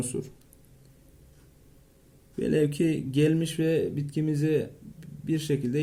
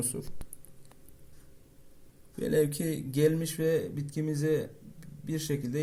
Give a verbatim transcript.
Velev ki gelmiş ve bitkimizi bir şekilde